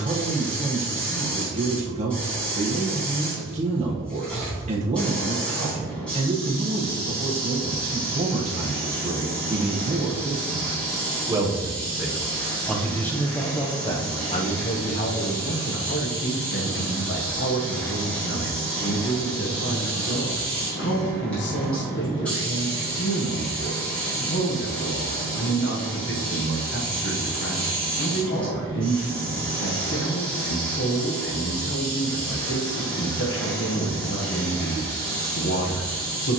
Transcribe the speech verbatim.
Hopefully, you study specifically where to go. They name the horse a Kingdom horse and one of them a Cow. And if the noise that the horse made in two former times was great, he made more this time. Well then, Pharaoh, on condition that thou dost fast, I will tell thee how I will touch the heart of King Xanthipes by power of his giant, in the days that time should go. Call and send Superior Hand to deal with these boys. Woe to thee! I may not depict the most haphazard depravity, even just a thin pea, as fickle and cold and intelligent as my first preconception of him when it cannot get into water. So